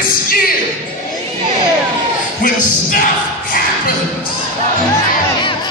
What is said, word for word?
Next year, when stuff happens,